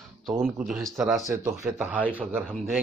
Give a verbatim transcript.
तो उनको जो इस तरह से तोहफे तहाइफ अगर हम देंगे